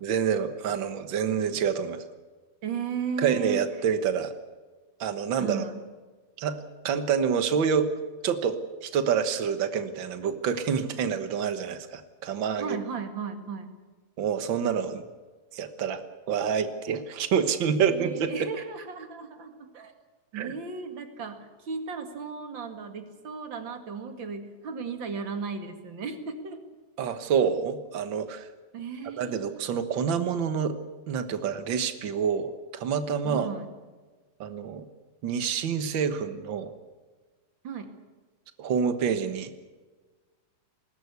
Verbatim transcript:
全然、あの、もう全然違うと思います。え一回ね、やってえ、みたら、あの、なんだろう。はい。た簡単にもう醤油をちょっと一垂らしするだけみたいな、ぶっかけみたいなうどんあるじゃないですか。釜揚げ。はいはいはいはい。もうそんなのやったら、わーいっていう気持ちになるんえで。えー、なんか聞いたらそうなんだ、できそうだなって思うけど、多分いざやらないですね。あ、そうあの、えだけど、その粉物の、なんていうかな、レシピを、たまたー、ま、はあの、日清製粉のい。はい。ホームページに